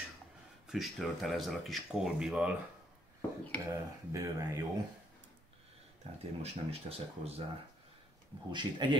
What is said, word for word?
füstöltel ezzel a kis kolbival bőven jó. Tehát én most nem is teszek hozzá húsit. Egyébként